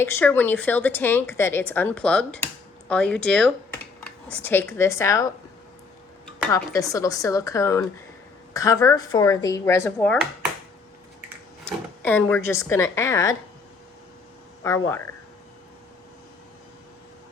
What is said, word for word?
Make sure when you fill the tank that it's unplugged. All you do is take this out, pop this little silicone cover for the reservoir, and we're just going to add our water.